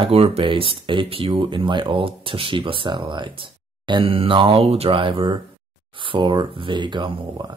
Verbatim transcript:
Jaguar-based A P U in my old Toshiba satellite, and now driver for Vega Mobile.